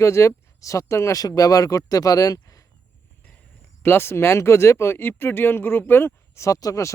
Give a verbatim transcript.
mancozeb ছত্রাকনাশক ব্যবহার করতে পারেন, প্লাস ম্যানকোজেব ও ইপ্রিডিয়ন গ্রুপের ছত্রাকনাশক